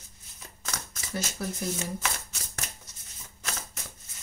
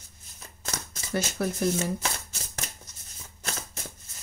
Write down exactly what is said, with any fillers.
wish fulfillment.